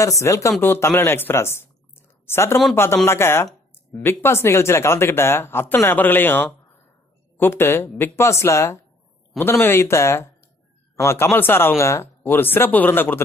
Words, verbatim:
Welcome to தமிழன் express. சற்று முன் பார்த்தோம்னாக்க பிக் பாஸ் நிகழ்ச்சியில் கலந்துக்கிட்ட அத்தனை நபர்களையும் கூப்பிட்டு பிக் பாஸ்ல முதன்மை வைத்த நம்ம கமல் சார் அவங்க ஒரு சிறப்பு விருந்தை கொடுத்து